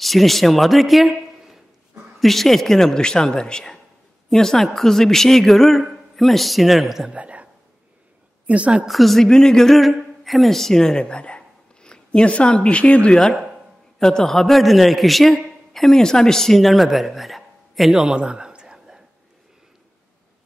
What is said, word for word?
Sinir sistemi vardır ki dışta etkilenir bu dıştan böylece. İnsan kızdığı bir şeyi görür, hemen sinirlenir böyle. İnsan kızdığı birini görür, hemen sinirlenir böyle. İnsan bir şeyi duyar, ya da haber dinler kişi, hemen insan bir sinirlenme böyle böyle. Elli olmadan böyle.